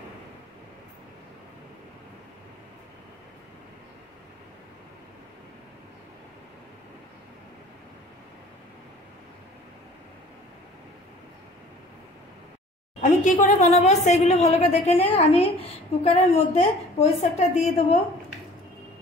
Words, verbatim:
আমি কি করে বানাবো সেগুলো ভালো করে দেখে নিন। আমি কুকারের মধ্যে পুঁই শাকটা দিয়ে দেবো।